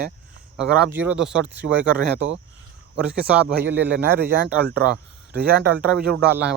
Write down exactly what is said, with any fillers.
अगर आप जीरो दो सौ अड़तीस की बाई कर रहे हैं तो। और इसके साथ भाइयों ले लेना है रिजेंट अल्ट्रा। रिजेंट अल्ट्रा भी जरूर डालना है